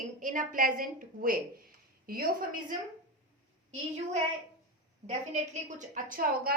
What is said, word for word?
in a pleasant way. Euphemism, E U है, definitely कुछ अच्छा होगा